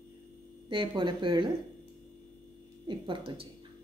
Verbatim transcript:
ഇതേപോലെ പേള് ഇപ്പുറത്തും ചെയ്യാം.